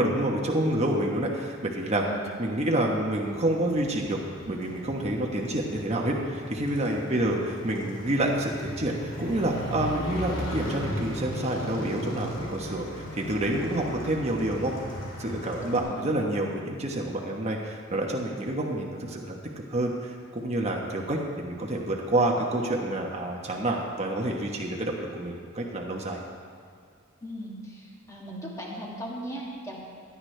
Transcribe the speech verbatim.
Đúng rồi, chưa có ngứa của mình luôn đấy. Bởi vì là mình nghĩ là mình không có duy trì được, bởi vì mình không thấy nó tiến triển như thế nào hết. Thì khi bây giờ bây giờ mình ghi lại sự tiến triển, cũng như là, ờ, ghi lại cái kiểm tra định kỳ xem sai ở đâu, yếu chỗ nào mình còn sửa, thì từ đấy mình cũng học được thêm nhiều điều, đúng không? Thực sự là cảm ơn bạn rất là nhiều về những chia sẻ của bạn ngày hôm nay. Nó đã cho mình những cái góc nhìn thực sự là tích cực hơn, cũng như là nhiều cách để mình có thể vượt qua cái câu chuyện là, à, chán nản và có thể duy trì được cái động lực của mình một cách là lâu dài. Ừm, à, mình chúc bạn thành công nha. Chào